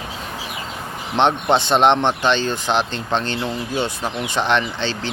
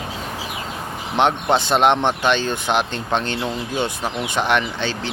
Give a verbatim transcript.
Magpasalamat tayo sa ating Panginoong Diyos na kung saan ay bin